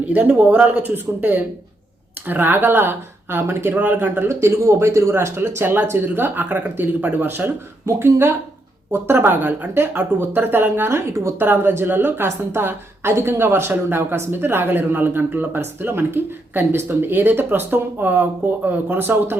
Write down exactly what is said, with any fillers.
ఇదన్నీ ఓవరాల్గా చూసుకుంటే రాగల మనకి ఇరవై నాలుగు గంటల్లో తెలుగు ఉభయ తెలుగు రాష్ట్రాల్లో చెల్లా చెదురుగా అక్కడక్కడ తేలికపాటి వర్షాలు, ముఖ్యంగా ఉత్తర భాగాలు అంటే అటు ఉత్తర తెలంగాణ ఇటు ఉత్తరాంధ్ర జిల్లాల్లో కాస్తంత అధికంగా వర్షాలు ఉండే అవకాశం అయితే రాగల ఇరవై నాలుగు గంటల పరిస్థితుల్లో మనకి కనిపిస్తుంది. ఏదైతే ప్రస్తుతం కొనసాగుతున్న